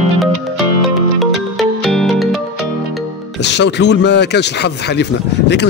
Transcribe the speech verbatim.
الشوط الاول ما كانش الحظ حليفنا، لكن